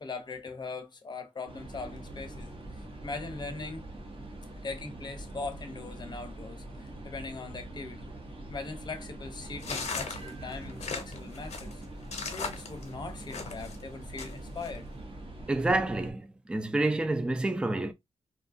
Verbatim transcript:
collaborative hubs, or problem solving spaces. Imagine learning taking place both indoors and outdoors, depending on the activity. Imagine flexible seating, flexible timing, flexible methods. Students would not feel trapped, they would feel inspired. Exactly. Inspiration is missing from education.